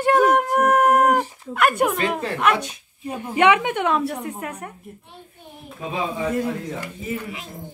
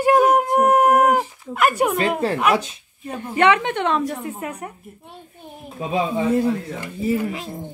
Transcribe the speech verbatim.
Aç onu. Aç. Yardım et ona amcası istersen. Baba yerim, yerim.